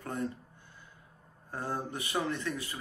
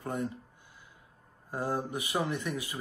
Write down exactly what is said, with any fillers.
plane. Um, there's so many things to